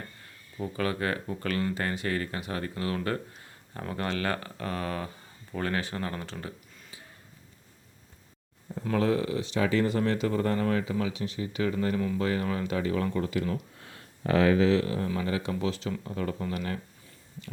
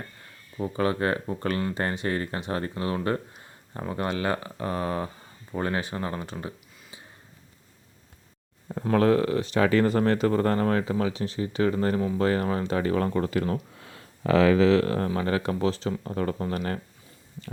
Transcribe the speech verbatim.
പൂക്കളൊക്കെ പൂക്കളിൽ നിന്ന് തേൻ ശേഖരിക്കാൻ സാധിക്കുന്നതുകൊണ്ട് നമുക്ക് നല്ല പോളിനേഷൻ നടന്നിട്ടുണ്ട്. നമ്മൾ സ്റ്റാർട്ട് ചെയ്യുന്ന സമയത്ത് പ്രധാനമായിട്ടും മൾച്ചിങ് ഷീറ്റ് ഇടുന്നതിന് മുമ്പായി നമ്മൾ അടിവളം കൊടുത്തിരുന്നു. അതായത് മണല കമ്പോസ്റ്റും അതോടൊപ്പം തന്നെ